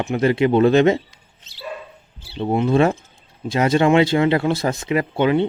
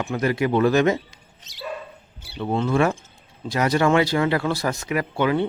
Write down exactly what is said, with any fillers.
আপনাদেরকে বলে দেবে। তো বন্ধুরা, যারা যারা আমার এই চ্যানেলটা এখনও সাবস্ক্রাইব করেনি